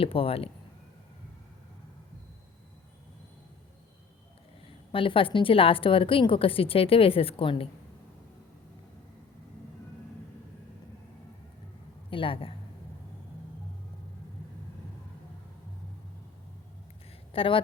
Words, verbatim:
వెళ్ళిపోవాలి. మళ్ళీ ఫస్ట్ నుంచి లాస్ట్ వరకు ఇంకొక స్టిచ్ అయితే వేసేసుకోండి. ఇలాగా తర్వాత